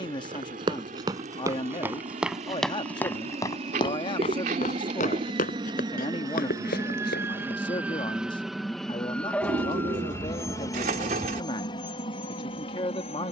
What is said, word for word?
In this Sanchez County, I am married, I have children, and I am serving as a squire. If in any one of these things I can serve your highness, I will not do longer in obeying than your grace's commandment, for taking care that my